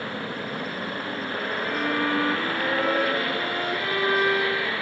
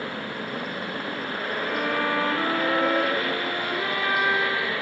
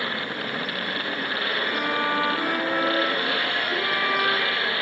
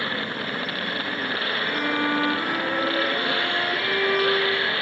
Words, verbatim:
(no speech)